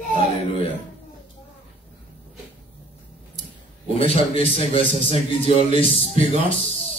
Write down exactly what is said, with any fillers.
Alléluia. Au méchant cinq, verset cinq, il dit l'espérance